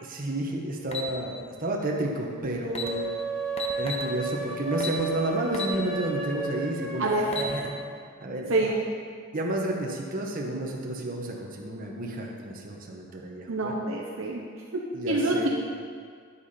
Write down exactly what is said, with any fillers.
Sí, estaba, estaba tétrico, pero era curioso porque no hacíamos nada malo, simplemente nos metíamos ahí y se ponía. A ver, a ver. Sí. Ya más grandecitos, según nosotros íbamos a conseguir una ouija que nos íbamos a meter allá. No, sí. Y no,